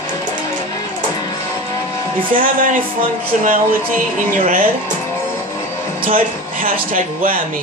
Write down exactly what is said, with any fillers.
If you have any functionality in your head, type hashtag whammy.